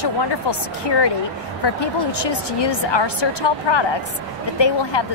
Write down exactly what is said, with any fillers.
Wonderful security for people who choose to use our Sertel products, that they will have the